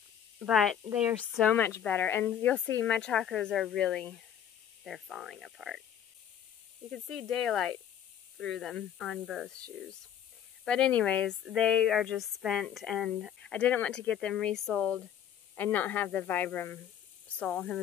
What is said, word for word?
but they are so much better. And you'll see my chacos are really, they're falling apart. You can see daylight through them on both shoes. But anyways, they are just spent, and I didn't want to get them resoled and not have the Vibram sole.